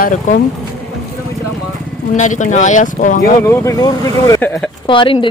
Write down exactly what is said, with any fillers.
இருக்கும். முன்னாடி கொஞ்சம் ஆயாஸ் போவாங்க. ஃபாரின்